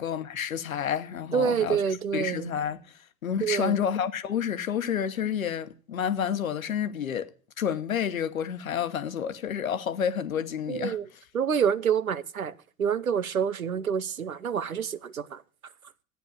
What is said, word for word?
购买食材，然后还要去对对处理食对，材，嗯，吃完之对。后还要收拾，收拾确实也蛮繁琐的，甚至比准备这个过程还要繁琐，确实要耗费很多精力啊。嗯，如果有人给我买菜，有人给我收拾，有人给我洗碗，那我还是喜欢做饭。